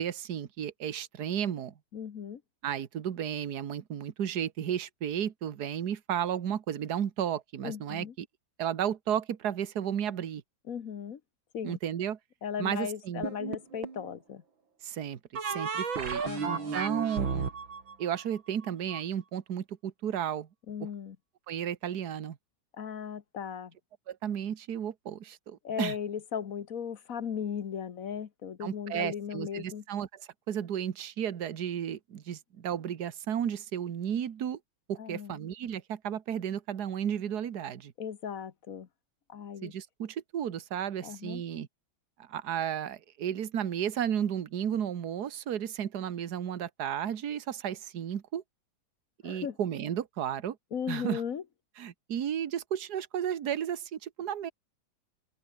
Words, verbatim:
assim, que é extremo, Uhum. aí tudo bem, minha mãe com muito jeito e respeito vem e me fala alguma coisa, me dá um toque, mas não é Uhum. que ela dá o toque pra ver se eu vou me abrir. Uhum. Sim. Entendeu? Ela é Mas mais assim ela é mais respeitosa. Sempre, sempre foi. Então, eu acho que tem também aí um ponto muito cultural, por Hum. companheiro é italiano. Ah, tá. Que é completamente o oposto. É, eles são muito família, né, todo São mundo ali no péssimos, eles mesmo são essa coisa doentia da de de da obrigação de ser unido, porque é Ah. família, que acaba perdendo cada um a individualidade. Exato. Se Ai. discute tudo, sabe, Aham. assim, a a eles na mesa em um domingo no almoço, eles sentam na mesa uma da tarde e só sai cinco, e comendo, claro, Uhum. e discutindo as coisas deles, assim, tipo na me